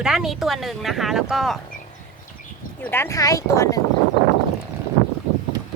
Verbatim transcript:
ด้านนี้ตัวหนึ่งนะคะแล้วก็อยู่ด้านท้ายอีกตัวหนึ่ง